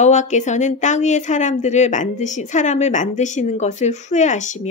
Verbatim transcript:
여호와께서는 땅 위의 사람들을 만드시, 사람을 만드시는 것을 후회하시며